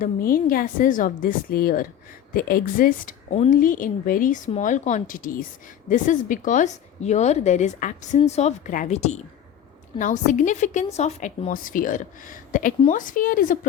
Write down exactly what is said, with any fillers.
the main gases of this layer, they exist only in very small quantities. This is because here there is absence of gravity. Now, significance of atmosphere. The atmosphere is a